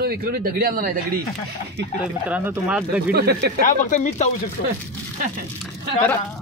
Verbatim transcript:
विक्रमी दगडी आणला नाही दगडी. तर मित्रांनो तुम्हाला दगडी काय फक्त मीच चावू शकतो.